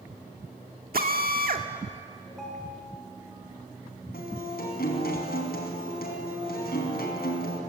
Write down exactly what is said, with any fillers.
(no speech)